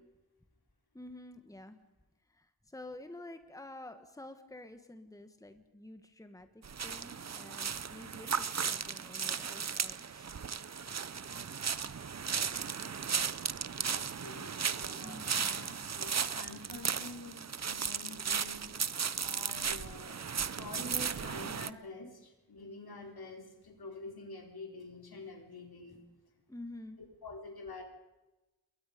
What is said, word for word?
Mm-hmm. Yeah. So, you know, like uh self care isn't this like huge dramatic thing, and maybe it's just checking in with ourselves. Mm-hmm. And for me, maybe our uh, always trying our best, giving our best, progressing every day, each and every day, Mm-hmm. with positive attitude.